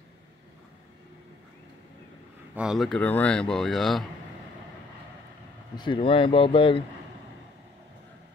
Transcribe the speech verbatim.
Oh, look at the rainbow, y'all. You see the rainbow, baby?